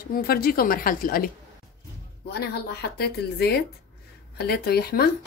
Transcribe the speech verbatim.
ونفرجيكم مرحله القلي. وانا هلا حطيت الزيت خليته يحمى